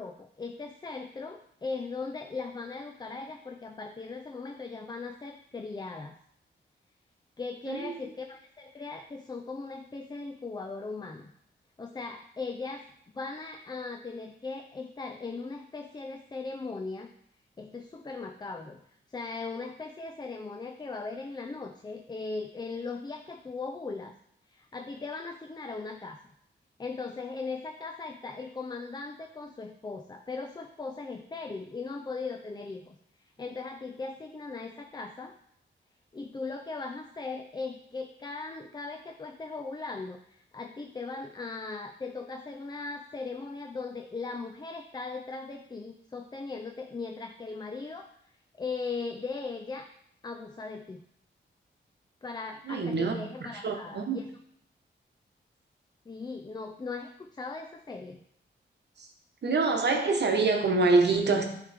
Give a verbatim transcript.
poco ese centro es donde las van a educar a ellas, porque a partir de ese momento ellas van a ser criadas. ¿Qué quiere decir que van a ser criadas? Que son como una especie de incubadora humana. O sea, ellas van a, a tener que estar en una especie de ceremonia. Esto es súper macabro. O sea, una especie de ceremonia que va a haber en la noche, eh, en los días que tú ovulas, a ti te van a asignar a una casa. Entonces, en esa casa está el comandante con su esposa, pero su esposa es estéril y no han podido tener hijos. Entonces, a ti te asignan a esa casa y tú lo que vas a hacer es que cada, cada vez que tú estés ovulando, a ti te van a, te toca hacer una ceremonia donde la mujer está detrás de ti, sosteniéndote, mientras que el marido eh, de ella abusa de ti. Para hasta Ay, que no. deje embarazada. Y eso, sí, no, ¿no has escuchado de esa serie? No, ¿sabes que sabía como alguitos